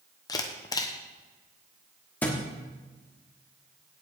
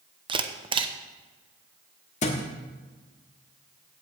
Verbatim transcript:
(no speech)